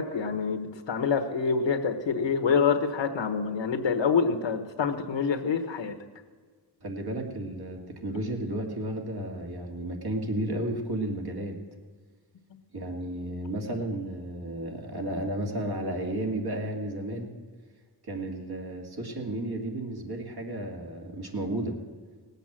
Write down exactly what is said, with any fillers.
يعني بتستعملها في ايه وليها تأثير ايه وهي غيرت في حياتنا عموما؟ يعني نبدأ الأول، انت بتستعمل تكنولوجيا في ايه في حياتك؟ خلي بالك التكنولوجيا دلوقتي واخدة يعني مكان كبير قوي في كل المجالات. يعني مثلا آه، انا انا مثلا على ايامي بقى يعني زمان كان ال- السوشيال ميديا دي بالنسبة لي حاجة مش موجودة.